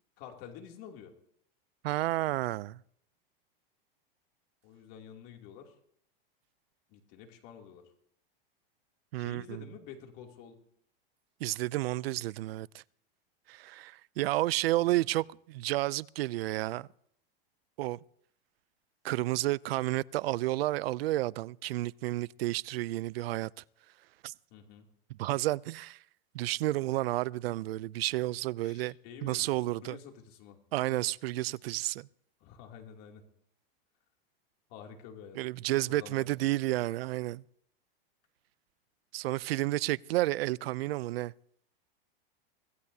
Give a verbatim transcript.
Kartelden izin alıyor. Ha. O yüzden yanına gidiyorlar. Gittiğine pişman oluyorlar. Şey izledin Hmm. mi? Better Call Saul. İzledim, onu da izledim, evet. Ya o şey olayı çok cazip geliyor ya. O kırmızı kamyonette alıyorlar, alıyor ya adam. Kimlik mimlik değiştiriyor, yeni bir hayat. Hı hı. Bazen düşünüyorum, ulan harbiden böyle bir şey olsa böyle Şeyi mi nasıl diyorsun? Süpürge olurdu? satıcısı mı? Aynen, süpürge satıcısı. Aynen aynen. Harika bir hayat. Böyle bir Adam var. cezbetmedi değil yani, aynen. Sonra filmde çektiler ya, El Camino mu ne?